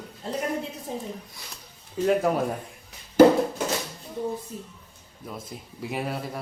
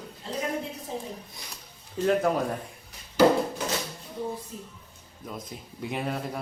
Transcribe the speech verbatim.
Halika na dito sa rin. Ilan taong ka na? Dosi. Dosi. Bigyan na lang kita.